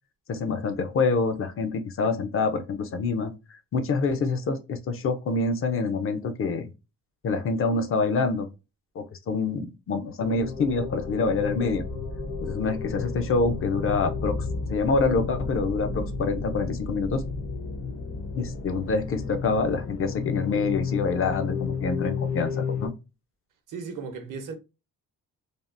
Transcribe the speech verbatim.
se hacen bastantes juegos, la gente que estaba sentada, por ejemplo, se anima. Muchas veces estos, estos shows comienzan en el momento que, que la gente aún no está bailando o que están, bueno, están medios tímidos para salir a bailar al medio. Entonces, una vez que se hace este show que dura, prox, se llama hora loca, pero dura prox cuarenta a cuarenta y cinco minutos, este, una vez que esto acaba, la gente hace que en el medio y sigue bailando y como que entra en confianza, pues, ¿no? Sí, sí, como que empieza